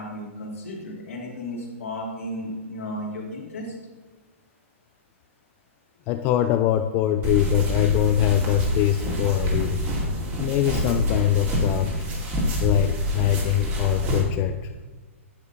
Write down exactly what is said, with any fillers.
Have you considered anything sparking uh, your interest? I thought about poetry, but I don't have the space for reading. Maybe some kind of craft, like writing or crochet.